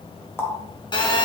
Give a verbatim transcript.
(no speech)